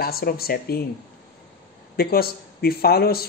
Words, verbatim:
classroom setting, because we follow